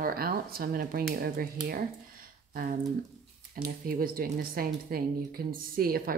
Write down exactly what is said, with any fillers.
out, so I'm going to bring you over here. Um, and if he was doing the same thing, you can see if I